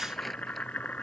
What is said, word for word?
(no speech)